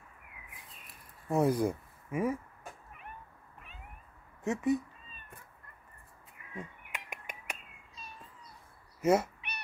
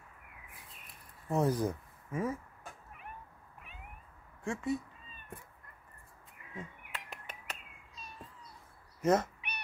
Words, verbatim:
What is it? Hmm? Poopy? Yeah?